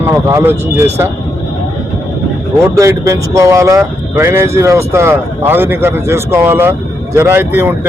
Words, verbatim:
ఒక ఆలోచన చేశా. రోడ్డు హైట్ పెంచుకోవాలా, డ్రైనేజీ వ్యవస్థ ఆధునీకరణ చేసుకోవాలా, జరాయితీ ఉంటే